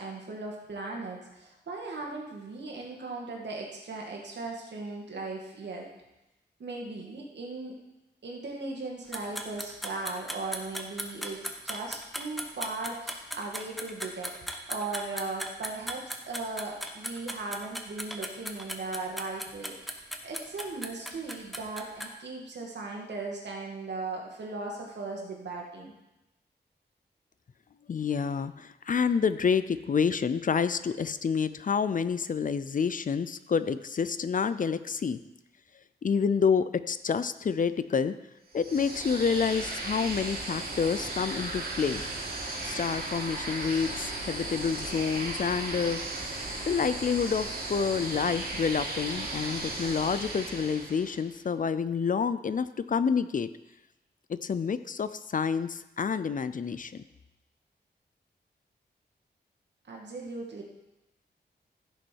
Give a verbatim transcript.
and full of planets. Why haven't we encountered the extra extraterrestrial life yet? Maybe in intelligence like a star, or maybe it's just too far away to detect, or uh, perhaps uh, we haven't been looking in the right way. It's a mystery that keeps a scientist and uh, philosophers debating. Yeah, and the Drake equation tries to estimate how many civilizations could exist in our galaxy. Even though it's just theoretical, it makes you realize how many factors come into play: star formation rates, habitable zones, and uh, the likelihood of uh, life developing and technological civilizations surviving long enough to communicate. It's a mix of science and imagination. Absolutely.